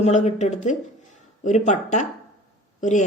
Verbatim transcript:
മുളക് ഇട്ടെടുത്ത് ഒരു പട്ട, ഒരു